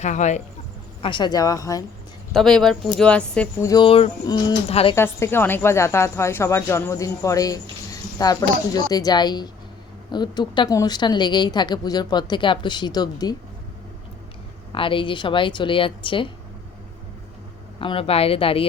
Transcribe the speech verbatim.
দেখা হয়, আসা যাওয়া হয়। তবে এবার পুজো আসছে, পুজোর ধারে কাছ থেকে অনেকবার যাতায়াত হয়, সবার জন্মদিন পরে, তারপরে পুজোতে যাই, টুকটাক অনুষ্ঠান লেগেই থাকে পুজোর পর থেকে আপ টু শীত অবধি। আর এই যে সবাই চলে যাচ্ছে, আমরা বাইরে দাঁড়িয়ে